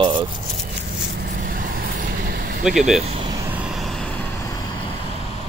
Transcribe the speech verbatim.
Look at this.